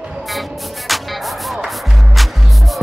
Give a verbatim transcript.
(no speech)